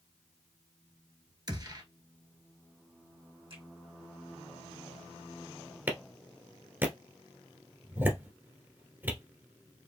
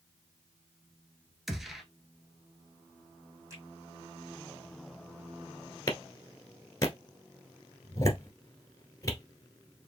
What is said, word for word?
(no speech)